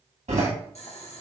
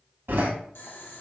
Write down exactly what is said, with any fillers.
(no speech)